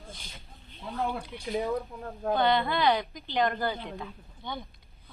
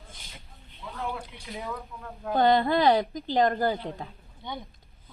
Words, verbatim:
पिकल्यावर पिकल्यावर गळते.